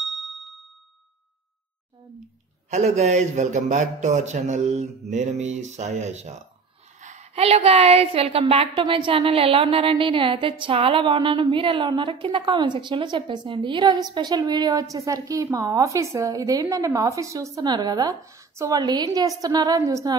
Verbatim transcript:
Hello guys, welcome back to our channel. నేను మీ Sai Ayesha. Hello guys, welcome back to my channel. ఎలా ఉన్నారండి? నేనైతే చాలా బాగున్నాను. మీరు ఎలా ఉన్నారో కింద కామెంట్ సెక్షన్లో చెప్పేసేయండి. ఈరోజు స్పెషల్ వీడియో వచ్చేసరికి మా ఆఫీస్ ఇదేంటంటే మా ఆఫీస్ చూస్తున్నారు కదా, సో వాళ్ళు ఏం చేస్తున్నారో అని చూస్తున్నారు.